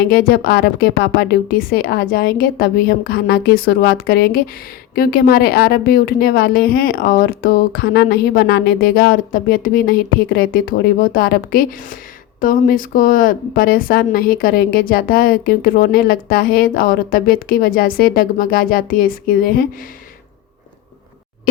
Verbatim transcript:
जब आरव के पापा ड्यूटी से आ जाएंगे तभी हम खाना की शुरुआत करेंगे, क्योंकि हमारे आरव भी उठने वाले हैं और तो खाना नहीं बनाने देगा और तबीयत भी नहीं ठीक रहती थोड़ी बहुत आरव की, तो हम इसको परेशान नहीं करेंगे ज़्यादा, क्योंकि रोने लगता है और तबीयत की वजह से डगमगा जाती है इसकी देह।